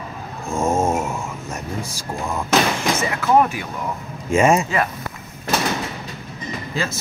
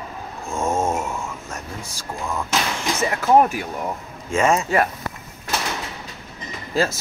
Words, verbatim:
Oh, lemon squash. Is it a cordial or? Yeah. Yeah. Yeah.